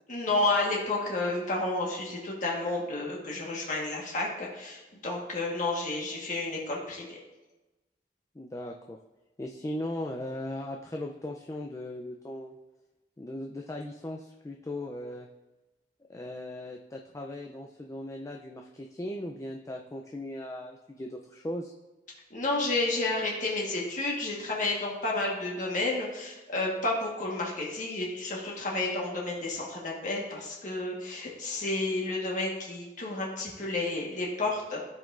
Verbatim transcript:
Non, à l'époque, heu, mes parents refusaient totalement de que je rejoigne la fac, donc heu, non, j'ai j'ai fait une école privée. D'accord. Et sinon, heu, après l'obtention de de ton de de ta licence plutôt, heu heu, tu as travaillé dans ce domaine-là du marketing ou bien tu as continué à étudier d'autres choses? Non, j'ai j'ai arrêté mes études, j'ai travaillé dans pas mal de domaines, heu, pas beaucoup le marketing, j'ai surtout travaillé dans le domaine des centres d'appel parce que c'est le domaine qui t'ouvre un petit peu les les portes.